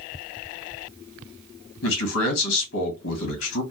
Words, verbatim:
Mister Francis spoke with an extra